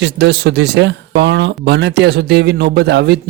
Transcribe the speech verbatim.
પચીસ દસ સુધી છે, પણ બને ત્યાં સુધી એવી નોબત આવી જ